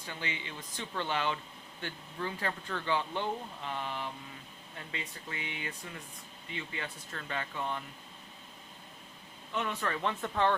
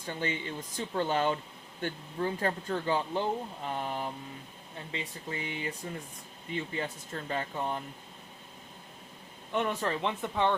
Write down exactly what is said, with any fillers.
Recently, it was super loud. The room temperature got low, um, and basically, as soon as the U P S is turned back on... Oh no, sorry, once the power